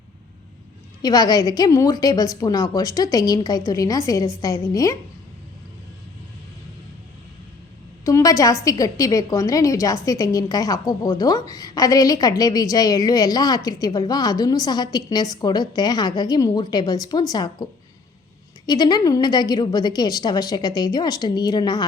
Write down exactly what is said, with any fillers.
ಇವಾಗ ಇದಕ್ಕೆ ಮೂರು ಟೇಬಲ್ ಸ್ಪೂನ್ ಆಗುವಷ್ಟು ತೆಂಗಿನಕಾಯಿ ತುರಿನ ಸೇರಿಸ್ತಾ ಇದ್ದೀನಿ. ತುಂಬ ಜಾಸ್ತಿ ಗಟ್ಟಿ ಬೇಕು ಅಂದರೆ ನೀವು ಜಾಸ್ತಿ ತೆಂಗಿನಕಾಯಿ ಹಾಕೋಬೋದು. ಅದರಲ್ಲಿ ಕಡಲೆ ಬೀಜ ಎಳ್ಳು ಎಲ್ಲ ಹಾಕಿರ್ತೀವಲ್ವ, ಅದನ್ನು ಸಹ ತಿಕ್ನೆಸ್ ಕೊಡುತ್ತೆ. ಹಾಗಾಗಿ ಮೂರು ಟೇಬಲ್ ಸ್ಪೂನ್ ಸಾಕು. ಇದನ್ನು ನುಣ್ಣದಾಗಿ ರುಬ್ಬೋದಕ್ಕೆ ಎಷ್ಟು ಅವಶ್ಯಕತೆ ಇದೆಯೋ ಅಷ್ಟು ನೀರನ್ನು